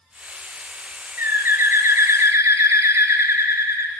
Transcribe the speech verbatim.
(no speech)